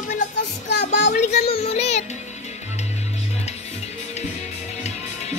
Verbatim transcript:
Malakas ka, bawal ganun ulit.